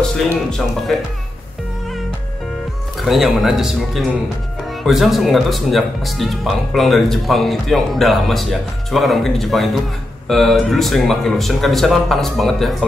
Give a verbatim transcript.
Selain Ujang pakai karena nyaman aja sih, mungkin Ujang nggak tahu semenjak pas di Jepang, pulang dari Jepang itu yang udah lama sih ya. Coba karena mungkin di Jepang itu uh, dulu sering pakai lotion, kan di sana kan panas banget ya.